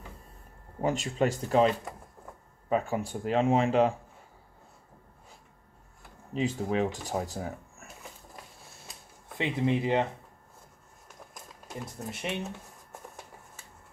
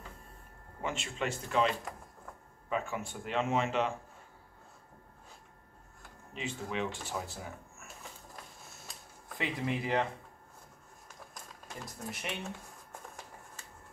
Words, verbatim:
Once you've placed the guide back onto the unwinder, use the wheel to tighten it. Feed the media into the machine.